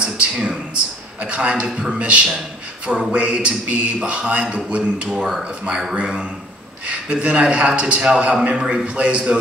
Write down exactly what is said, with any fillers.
of tunes, a kind of permission for a way to be behind the wooden door of my room. But then I'd have to tell how memory plays those